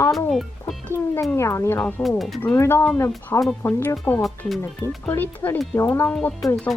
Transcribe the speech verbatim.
따로 코팅된 게 아니라서 물 닿으면 바로 번질 것 같은 느낌? 클리트릭 연한 것도 있어